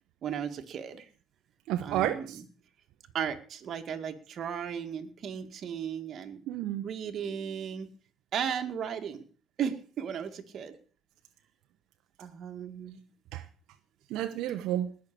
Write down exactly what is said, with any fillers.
when I was a kid. Of art? Um, art, like I like drawing and painting and Hmm. reading and writing when I was a kid. Um, That's beautiful.